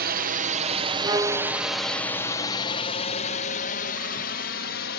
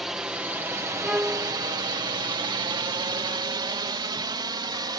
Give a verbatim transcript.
(no speech)